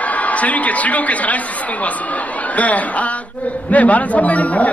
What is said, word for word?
재밌게 즐겁게 잘 할 수 있었던 것 같습니다. 네. 아, 네, 많은 선배님들께서